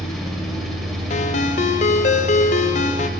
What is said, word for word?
(no speech)